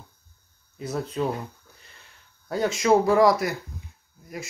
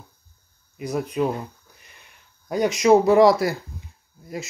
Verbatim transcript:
із-за цього. А якщо обирати, якщо